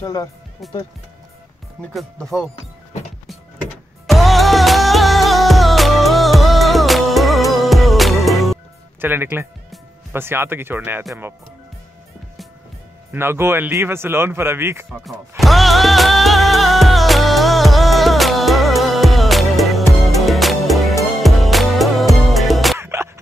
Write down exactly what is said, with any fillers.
चल यार उतर, निकल, दफा हो। चले निकले, बस यहाँ तक ही छोड़ने आए थे हम आपको। Now go and leave us alone for a week. Fuck off.